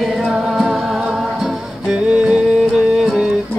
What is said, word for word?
Eres